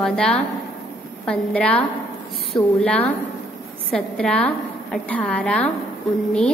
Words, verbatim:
चौदह, पंद्रह, सोलह, सत्रह, अठारह, उन्नीस,